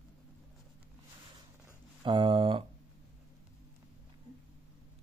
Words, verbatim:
uh,